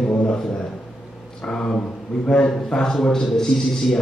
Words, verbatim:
Well enough for that. Um, we went, fast forward to the C C C